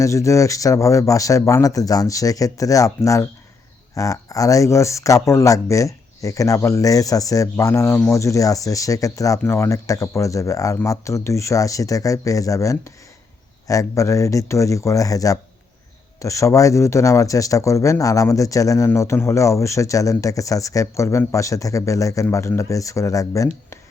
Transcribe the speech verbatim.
যদিও এক্সট্রাভাবে বাসায় বানাতে যান সেক্ষেত্রে আপনার আড়াই গজ কাপড় লাগবে। এখানে আবার লেস আছে, বানানোর মজুরি আছে, সেক্ষেত্রে আপনার অনেক টাকা পড়ে যাবে। আর মাত্র দুইশো আশি টাকায় পেয়ে যাবেন একবারে রেডি তৈরি করা হিজাব। তো সবাই দ্রুত নেওয়ার চেষ্টা করবেন। আর আমাদের চ্যানেলে নতুন হলে অবশ্যই চ্যানেলটাকে সাবস্ক্রাইব করবেন, পাশে থেকে বেল আইকন বাটনটা প্রেস করে রাখবেন